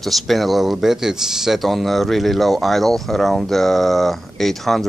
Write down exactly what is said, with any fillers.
To spin a little bit, it's set on a really low idle, around uh, eight hundred.